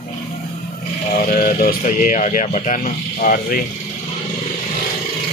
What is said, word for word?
और दोस्तों ये आ गया बटन आरजी,